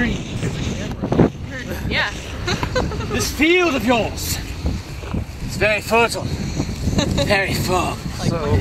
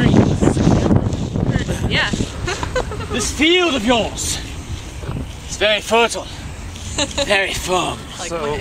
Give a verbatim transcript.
Yeah. This field of yours is very fertile, very firm. Like so